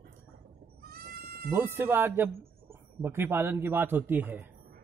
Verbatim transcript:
बहुत सी बार जब बकरी पालन की बात होती है